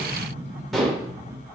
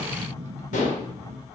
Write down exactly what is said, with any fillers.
(no speech)